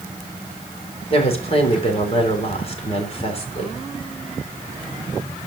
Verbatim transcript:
There has plainly been a letter lost, manifestly.